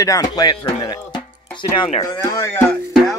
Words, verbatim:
Sit down and play it for a minute. Sit down there. So now I got, now